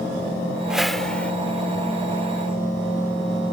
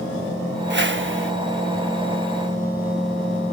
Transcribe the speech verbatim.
(no speech)